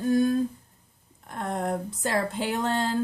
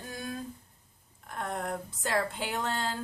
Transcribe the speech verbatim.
uh, Sarah Palin.